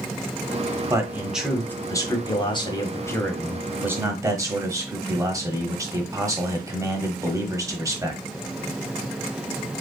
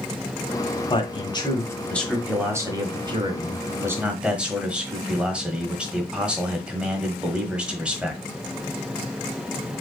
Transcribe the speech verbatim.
But in truth, the scrupulosity of the Puritan was not that sort of scrupulosity which the apostle had commanded believers to respect.